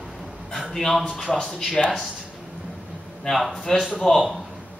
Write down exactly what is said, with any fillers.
the arms across the chest. Now, first of all,